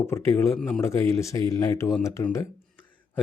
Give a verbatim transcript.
പ്രോപ്പർട്ടികൾ നമ്മുടെ കയ്യിൽ സെയിലിനായിട്ട് വന്നിട്ടുണ്ട്.